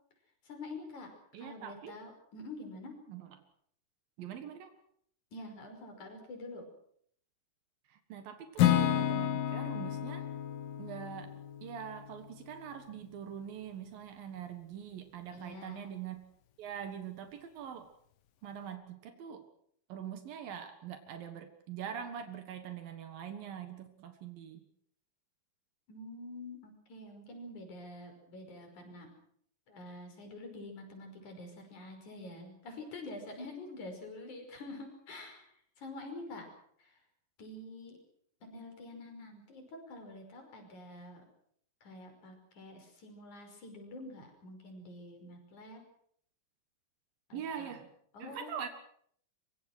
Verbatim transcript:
Sama ini Kak, Iya, kalau boleh tapi tahu mhm, gimana? Apa, Kak? Gimana gimana, Kak? Ya nggak usah Kak Lutfi dulu. Nah tapi tuh matematika rumusnya nggak ya kalau fisika kan harus diturunin misalnya energi ada kaitannya Iya. dengan ya gitu tapi kan kalau matematika tuh rumusnya ya nggak ada ber, jarang banget berkaitan dengan yang lainnya gitu Kak Vindi. Hmm, oke mungkin beda beda karena uh, saya dulu di matematika dasarnya aja ya. Tapi itu dasarnya ini udah sulit. Sama ini Kak, di penelitian nanti itu kalau boleh tahu ada kayak pakai simulasi dulu nggak? Mungkin di MATLAB Iya iya, atau Kakak tahu oh